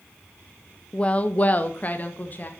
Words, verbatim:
"Well, well!" cried Uncle Jack.